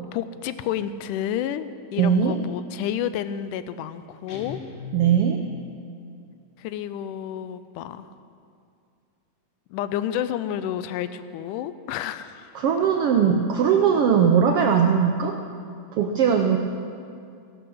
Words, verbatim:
복지 포인트 이런 거 네. 뭐 제휴되는 데도 많고 네. 그리고 막, 막 명절 선물도 잘 주고 그러면은 그런 거는 워라밸 아닙니까? 복지가 좀